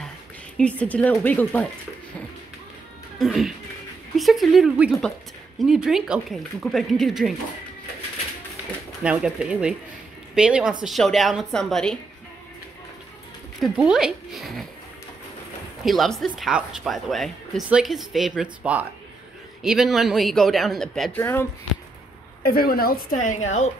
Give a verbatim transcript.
You're such a little wiggle butt. You're such a little wiggle butt. You need a drink? Okay, we'll go back and get a drink. Now we got Bailey. Bailey wants to show down with somebody. Good boy. He loves this couch, by the way. This is like his favorite spot. Even when we go down in the bedroom, everyone else to hang out,